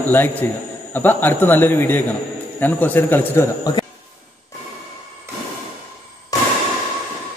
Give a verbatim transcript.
Like ചെയ്യുക. അപ്പം അടുത്ത നല്ലൊരു വീഡിയോ കാണാം. ഞാൻ കുറച്ച് നേരം കളിച്ചിട്ട് വരാം. ഓക്കെ.